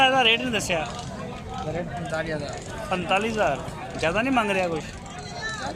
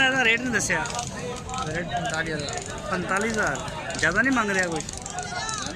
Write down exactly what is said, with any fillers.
ਇਹਦਾ ਰੇਟ ਨਹੀਂ ਦੱਸਿਆ। ਰੇਟ ਪੰਤਾਲੀ ਹਜ਼ਾਰ। ਪੰਤਾਲੀ ਹਜ਼ਾਰ ਜ਼ਿਆਦਾ ਨਹੀਂ ਮੰਗ ਰਿਹਾ ਕੁਛ?